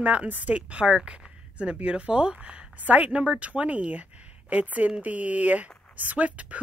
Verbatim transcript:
Mountain State Park. Isn't it beautiful? Site number twenty. It's in the Swift Pool